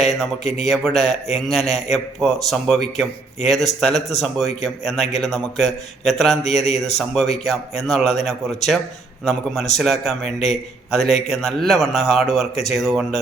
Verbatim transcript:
നമുക്കിനി എവിടെ, എങ്ങനെ, എപ്പോൾ സംഭവിക്കും, ഏത് സ്ഥലത്ത് സംഭവിക്കും എന്നെങ്കിലും നമുക്ക് എത്രാം തീയതി ഇത് സംഭവിക്കാം എന്നുള്ളതിനെക്കുറിച്ച് നമുക്ക് മനസ്സിലാക്കാൻ വേണ്ടി അതിലേക്ക് നല്ലവണ്ണം ഹാർഡ് വർക്ക് ചെയ്തുകൊണ്ട്